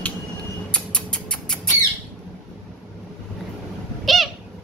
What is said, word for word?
(no speech)